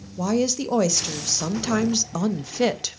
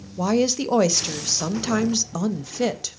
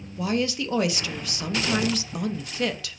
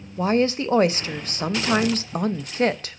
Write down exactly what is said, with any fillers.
Why is the oyster sometimes unfit